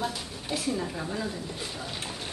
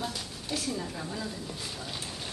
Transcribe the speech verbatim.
Esine rağmen o da